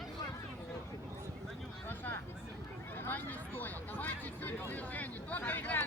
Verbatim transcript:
Давай не стоя, давайте чуть-чуть движение, только игра.